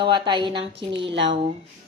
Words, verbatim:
Gawa tayo ng kinilaw.